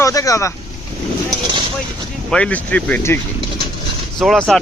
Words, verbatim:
होते का दादा? पहिली स्ट्रीप आहे. ठीक आहे. सोळा साठ